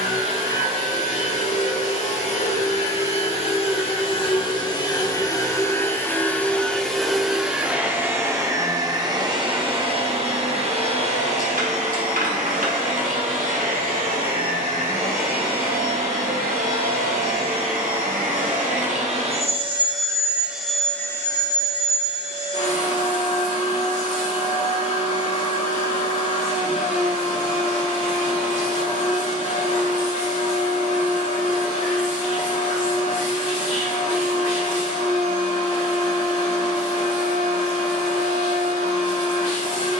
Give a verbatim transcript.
(no speech)